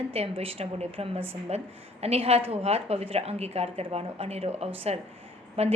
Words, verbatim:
તેમ વૈષ્ણવોને બ્રહ્મ સંબંધ અને હાથોહાથ પવિત્ર અંગીકાર કરવાનો અનેરો અવસર